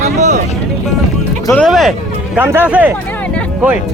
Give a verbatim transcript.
ছোট দেবে গামছা আছে কই